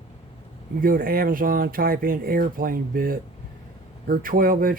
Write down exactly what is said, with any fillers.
You go to Amazon, type in airplane bit. They're twelve inch